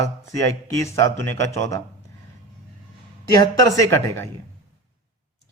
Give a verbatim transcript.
सात से इक्कीस, सात दूने का चौदह, तिहत्तर से कटेगा ये।